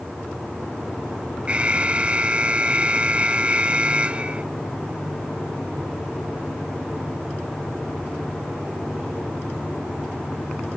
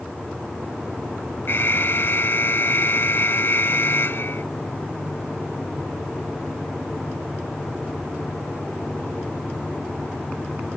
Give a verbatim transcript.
(no speech)